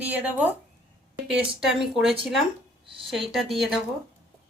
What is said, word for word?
দিয়ে দেবো। পেস্টটা আমি করেছিলাম সেইটা দিয়ে দেবো।